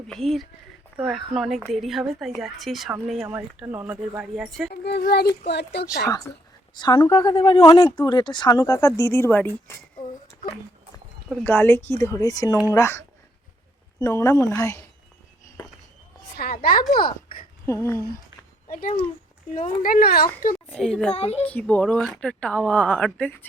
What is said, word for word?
ভিড়, তো এখন অনেক দেরি হবে তাই যাচ্ছি। সামনেই আমার একটা ননদের বাড়ি আছে। বাড়ি কত কাছে? শানু কাকাদের বাড়ি অনেক দূর, এটা শানু কাকার দিদির বাড়ি। ওর গালে কি ধরেছে? নোংরা নোংরা মনে হয়। সাদা বক? হুম, এটা নোংরা নয়। এই দেখো কি বড় একটা টাওয়ার, দেখছি